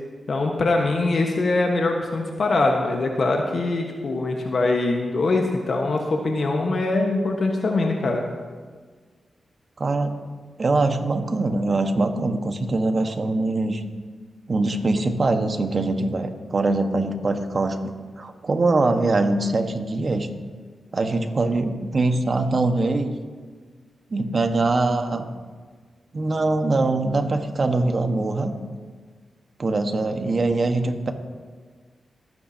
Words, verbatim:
Então, para mim, esse é a melhor opção disparado. Mas é claro que, tipo, a gente vai em dois, então a sua opinião é importante também, né, cara? Cara, eu acho bacana, eu acho bacana. Com certeza vai ser um dos, um dos principais, assim, que a gente vai. Por exemplo, a gente pode ficar hospedado. Como é uma viagem de sete dias, a gente pode pensar, talvez, em pegar. Não, não, dá pra ficar no Vila Moura, por essa. E aí a gente